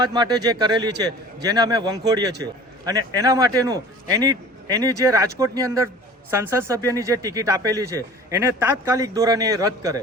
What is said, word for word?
માટે જે કરેલી છે જેને અમે વંખોડીએ છીએ અને એના માટેનું એની એની જે રાજકોટની અંદર સંસદ સભ્યની જે ટિકિટ આપેલી છે એને તાત્કાલિક ધોરણે રદ કરે.